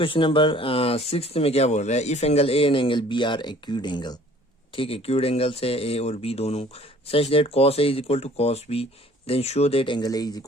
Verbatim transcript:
question number six में क्या बोल रहा है, if angle A and angle B are acute angle, ठीक है, एक्यूट एंगल से ए और बी दोनों, such that cos A is equal to cos B, then show that angle A is